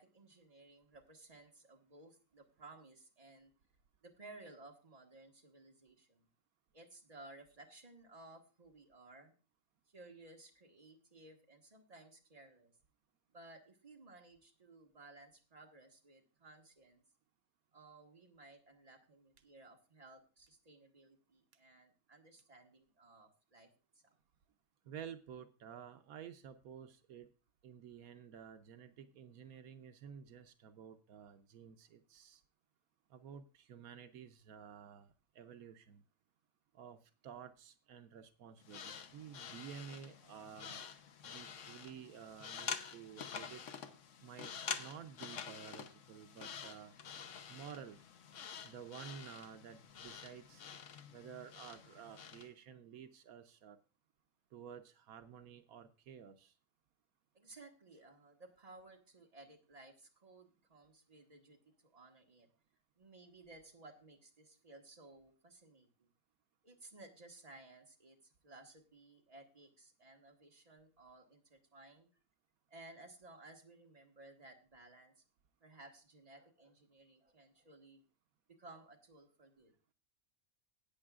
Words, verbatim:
engineering represents uh, both the promise and the peril of modern civilization. It's the reflection of who we are, curious, creative, and sometimes careless. But if we manage to balance progress with conscience, uh, we might unlock a new era of health, sustainability, and understanding of life itself. Well put. Uh, I suppose it in the end, uh, genetic engineering isn't just about uh, genes, it's about humanity's uh, evolution of thoughts and responsibilities. The D N A uh, we truly uh, need to edit might not be biological but uh, moral, the one uh, that decides whether our uh, creation leads us uh, towards harmony or chaos. Exactly. Uh, the power to edit life's code comes with the duty to honor it. Maybe that's what makes this field so fascinating. It's not just science, it's philosophy, ethics, and a vision all intertwined. And as long as we remember that balance, perhaps genetic engineering can truly become a tool for good.